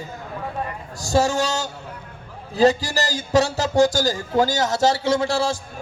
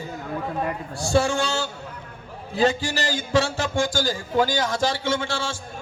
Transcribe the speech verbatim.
सर्व एकीने इथपर्यंत पोहोचले. कोणी हजार किलोमीटर